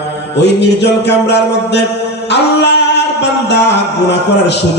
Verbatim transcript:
ওই নির্জন কামরার মধ্যে আল্লাহর বান্দা গুনাহ করার সুযোগ